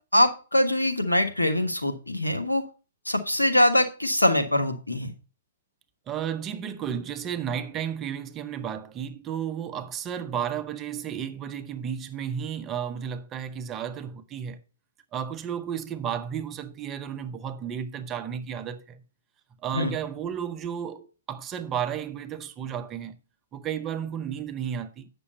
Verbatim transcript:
आपका जो एक नाइट क्रेविंग्स होती है वो सबसे ज़्यादा किस समय पर होती हैं? अ, जी बिल्कुल, जैसे नाइट टाइम क्रेविंग्स की हमने बात की, तो वो अक्सर बारह बजे से एक बजे के बीच में ही अ, मुझे लगता है कि ज़्यादातर होती है। अ, कुछ लोगों को इसके बाद भी हो सकती है अगर उन्हें बहुत लेट तक जागने की आदत है। अ, हुँ, या वो लोग जो अक्सर बारह एक बजे तक सो जाते हैं, वो कई बार उनको नींद नहीं आती।